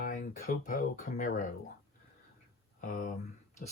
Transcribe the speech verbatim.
Copo Camaro. Um, this